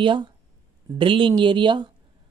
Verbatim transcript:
area, drilling area,